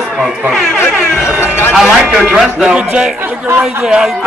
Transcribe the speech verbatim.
I like your dress, though. Look at, J- look at Ray J.